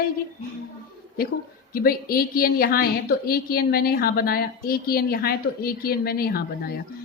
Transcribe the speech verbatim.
जाएगी। देखो कि भाई एक एन यहाँ है तो एक एन मैंने यहाँ बनाया, एक एन यहाँ है तो एक एन मैंने यहाँ बनाया।